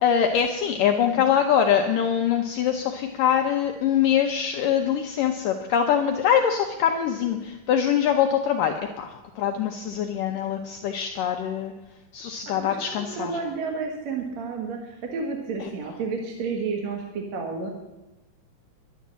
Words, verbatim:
Uh, é assim, é bom que ela agora não, não decida só ficar uh, um mês uh, de licença, porque ela estava a dizer, ah, eu vou só ficar um mesinho, para junho já volto ao trabalho. Epá, recuperado uma cesariana, ela que se deixe estar uh, sossegada ah, a descansar. O trabalho dela é sentada. Até eu vou dizer assim, ela teve estes três dias no hospital,